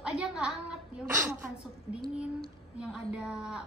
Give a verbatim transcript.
aja nggak anget, ya udah makan sup dingin yang ada